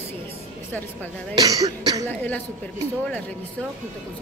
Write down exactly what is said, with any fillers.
Sí, está respaldada. Él, él, la, él la supervisó, la revisó junto con su